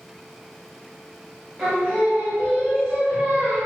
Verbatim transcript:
I'm gonna be